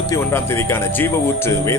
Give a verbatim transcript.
இருபத்தி ஒன்றாம் தேதிக்கான ஜீவ ஊற்று